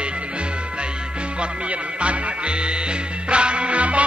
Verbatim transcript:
លើដីគាត់មានតាំងគេប្រាំង